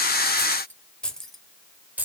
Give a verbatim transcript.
(no speech)